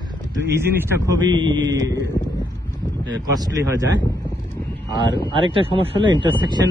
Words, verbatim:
তো এই জিনিসটা খুবই কস্টলি হয়ে যায়। আর আরেকটা সমস্যা হলো ইন্টারসেকশন